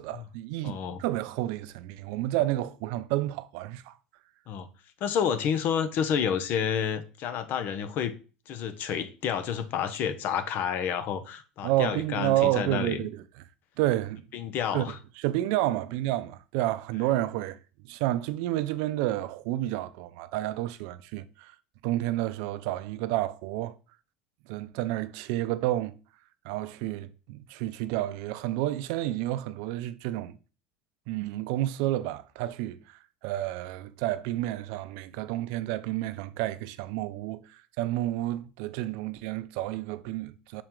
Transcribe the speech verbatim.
的，一特哦别厚的一层冰。我们在那个湖上奔跑玩耍。哦，但是我听说就是有些加拿大人会就是垂钓，就是把雪砸开，然后把哦，钓鱼冰竿停哦，对在那里对对对对对，冰钓。是是冰钓嘛，冰钓嘛，对啊，很多人会像这，因为这边的湖比较多嘛，大家都喜欢去冬天的时候找一个大湖，在在那儿切一个洞，然后去去去钓鱼。很多现在已经有很多的这这种嗯公司了吧，他去呃在冰面上每个冬天在冰面上盖一个小木屋，在木屋的正中间凿一个冰。